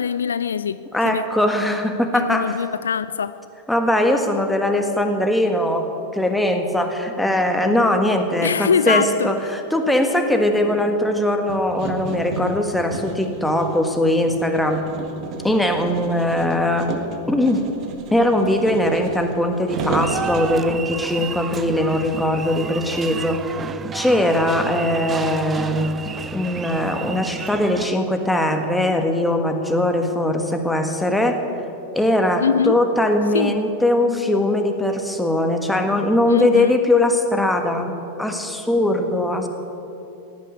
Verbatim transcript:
dei milanesi. Ecco. Due vacanza. Vabbè, io sono dell'Alessandrino, Clemenza. Eh, no, niente, pazzesco. Esatto. Tu pensa che vedevo l'altro giorno, ora non mi ricordo se era su TikTok o su Instagram, in un, eh, era un video inerente al ponte di Pasqua o del venticinque aprile, non ricordo di preciso. C'era eh, un, una città delle Cinque Terre, Rio Maggiore forse può essere, era mm-hmm. totalmente sì. un fiume di persone, cioè non, non vedevi più la strada, assurdo, assurdo.